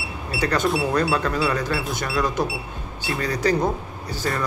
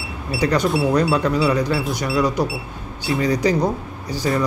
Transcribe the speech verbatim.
En este caso, como ven, va cambiando la letra en función a que lo toco. Si me detengo, esa sería la